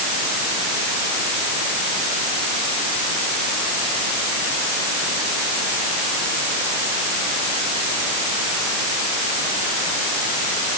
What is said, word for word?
(no speech)